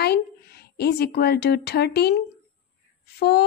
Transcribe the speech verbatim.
is equal to thirteen. four